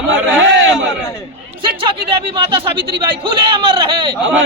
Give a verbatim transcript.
अमर रहे, अमर रहे। शिक्षा की देवी माता सावित्रीबाई फुले अमर रहे।